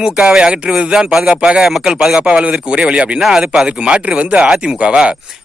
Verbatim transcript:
திமுகவை அகற்றுவதுதான் பாதுகாப்பாக மக்கள் பாதுகாப்பாக வாழ்வதற்கு ஒரே வழி அப்படின்னா அது அதுக்கு மாற்று வந்து அதிமுகவா?